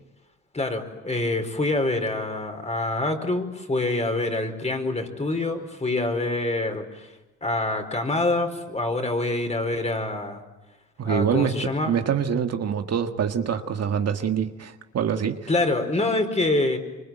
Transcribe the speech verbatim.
Claro, eh, fui a ver a, a Acru, fui a ver al Triángulo Estudio, fui a ver a Camada, fu- ahora voy a ir a ver a, Ok, a igual ¿cómo me, se está- me llama? estás mencionando como todos, parecen todas cosas bandas indie o algo así. Claro, no es que